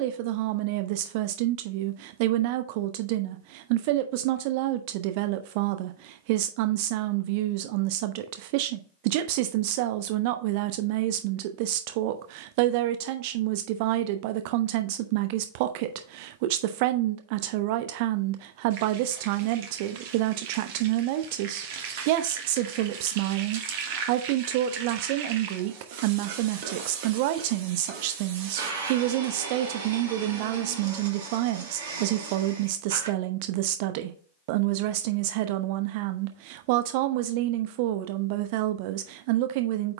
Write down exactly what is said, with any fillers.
For the harmony of this first interview, they were now called to dinner, and Philip was not allowed to develop farther his unsound views on the subject of fishing. The gypsies themselves were not without amazement at this talk, though their attention was divided by the contents of Maggie's pocket, which the friend at her right hand had by this time emptied without attracting her notice. "Yes," said Philip, smiling, "I've been taught Latin and Greek and mathematics and writing and such things." He was in a state of mingled embarrassment and defiance as he followed Mister Stelling to the study, and was resting his head on one hand, while Tom was leaning forward on both elbows and looking with